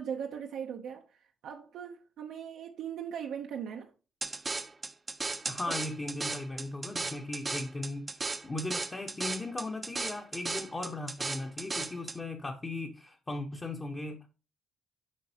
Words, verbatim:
जगह तो डिसाइड हो गया। अब हमें ये तीन दिन का इवेंट करना है ना? हाँ, ये तीन दिन का इवेंट होगा जिसमें कि एक दिन मुझे लगता है तीन दिन का होना चाहिए या एक दिन और बढ़ा देना चाहिए, क्योंकि उसमें काफी फंक्शंस होंगे।